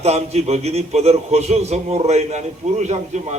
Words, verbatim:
आमची भगिनी पदर खोसून समोर राहील आणि पुरुष आमचे